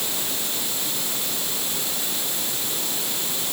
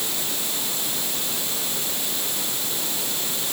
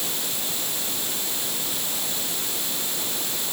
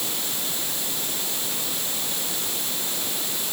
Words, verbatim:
(no speech)